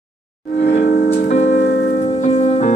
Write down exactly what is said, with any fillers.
(no speech)